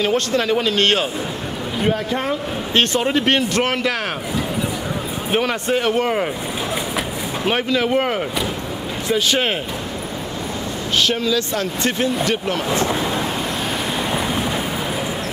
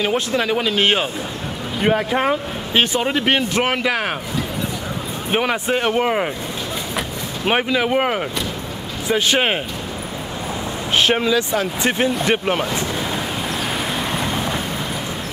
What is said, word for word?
in Washington and the one in New York. Your account is already being drawn down. They want to say a word. Not even a word. It's a shame. Shameless and thieving diplomat.